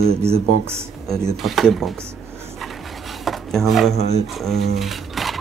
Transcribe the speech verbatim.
Diese, diese Box, äh, diese Papierbox. Hier haben wir halt äh,